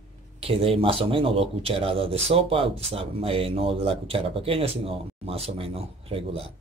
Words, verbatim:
que dé más o menos dos cucharadas de sopa, usted sabe, eh, no de la cuchara pequeña, sino más o menos regular.